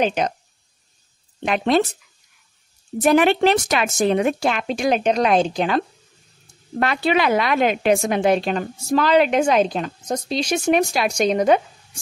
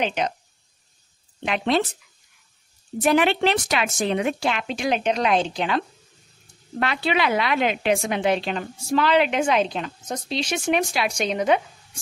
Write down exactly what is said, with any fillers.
letter. That means generic name starts ചെയ്യുന്നത് capital letterൽ ആയിരിക്കണം. ബാക്കിയുള്ള എല്ലാ ലെറ്റേഴ്സും എന്തായിരിക്കണം? സ്മോൾ ലെറ്റേഴ്സ് ആയിരിക്കണം. സോ സ്പീഷീസ് നെയിം സ്റ്റാർട്ട് ചെയ്യുന്നത്